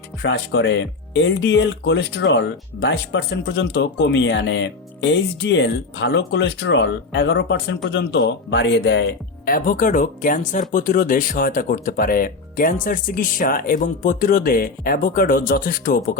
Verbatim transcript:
হ্রাস করে। LDL cholesterol বাইশ পার্সেন্ট পর্যন্ত কমিয়ে আনে। এইচডিএল ভালো কোলেস্টেরল এগারো পার্সেন্ট পর্যন্ত বাড়িয়ে দেয়। অ্যাভোকাডো ক্যান্সার প্রতিরোধে সহায়তা করতে পারে। ক্যান্সার চিকিৎসা এবং প্রতিরোধে অ্যাভোকাডো যথেষ্ট উপকার।